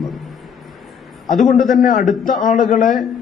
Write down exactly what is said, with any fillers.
അതുകൊണ്ട് തന്നെ അടുത്ത ആളുകളെ